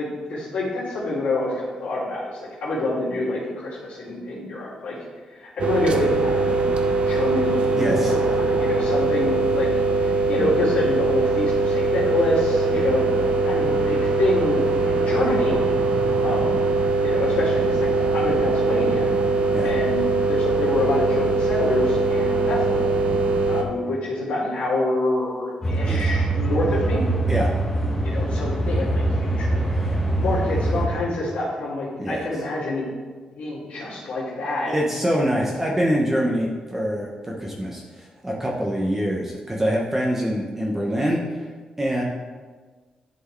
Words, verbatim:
Because like that's something that I always kind of thought about. Is like I would love to do like a Christmas in, in Europe. Like I'd really get like children. Yes. You know something like you know because I mean the whole feast of Saint Nicholas. You know, and big thing in Germany. Um, you know, especially because like I'm in Pennsylvania, yeah. and there's there were a lot of German settlers in Bethlehem, um, which is about an hour-ish north of me. Yeah. You know, so they have like markets and all kinds of stuff, and I'm like, yes. I can imagine it being just like that. It's so nice. I've been in Germany for, for Christmas a couple of years because I have friends in, in Berlin, and